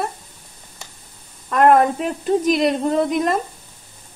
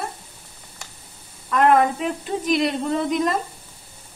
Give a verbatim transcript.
আর অল্প একটু জিরের গুঁড়ো দিলাম।